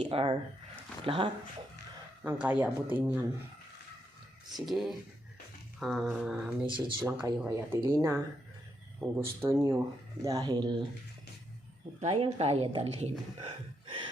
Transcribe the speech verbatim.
R. Lahat ng kaya abutin yan. Sige, uh, message lang kayo kay Ate Lina kung gusto nyo, dahil kayang-kaya dalhin.